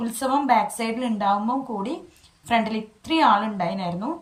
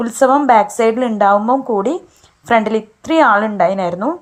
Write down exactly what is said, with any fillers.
ഉത്സവം ബാക്ക് സൈഡിൽ ഉണ്ടാവുമ്പം കൂടി ഫ്രണ്ടിൽ ഇത്രയും ആളുണ്ടായിരുന്നു.